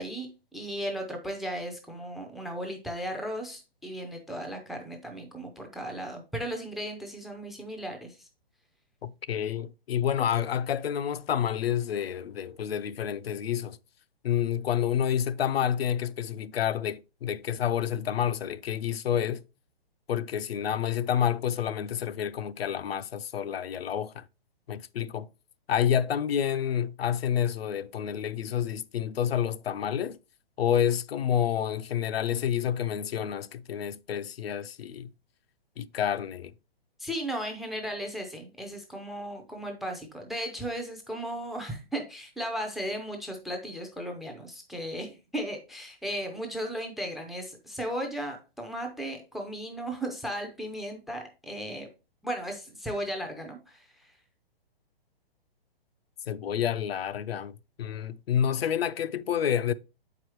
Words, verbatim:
ahí y el otro pues ya es como una bolita de arroz y viene toda la carne también como por cada lado, pero los ingredientes sí son muy similares. Ok, y bueno, a- acá tenemos tamales de, de, pues de diferentes guisos. Mm, Cuando uno dice tamal, tiene que especificar de, de qué sabor es el tamal, o sea, de qué guiso es, porque si nada más dice tamal, pues solamente se refiere como que a la masa sola y a la hoja. ¿Me explico? Allá también hacen eso de ponerle guisos distintos a los tamales, o es como en general ese guiso que mencionas, que tiene especias y, y carne. Sí, no, en general es ese, ese es como, como el básico. De hecho, ese es como la base de muchos platillos colombianos, que eh, muchos lo integran. Es cebolla, tomate, comino, sal, pimienta. Eh, bueno, es cebolla larga, ¿no? Cebolla larga. Mm, no sé bien a qué tipo de, de